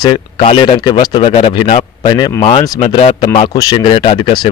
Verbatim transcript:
से काले रंग के वस्त्र वगैरह भी ना पहने, मांस, मदिरा, तंबाकू, सिगरेट आदि का सेवन